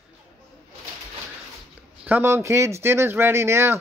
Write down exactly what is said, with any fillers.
Come on kids, dinner's ready now.